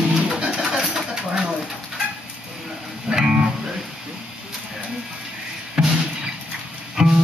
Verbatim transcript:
(no speech)